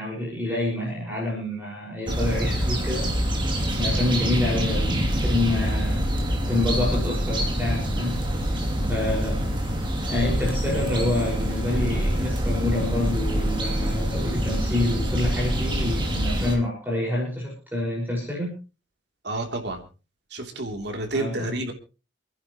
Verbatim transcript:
يعني يلاقي م عالم يقدر يعيش فيه وكده، من الأفلام الجميلة أوي أوي، فيلم فيلم برضه واخد أوسكار وبتاع. ف يعني Interstellar هو بالنسبة لي كريستوفر نولان برضه طريقة التمثيل وكل حاجة فيه من الأفلام العبقرية. هل أنت شُفت Interstellar؟ آه طبعًا، شُفته مرّتين آه. تقريبًا.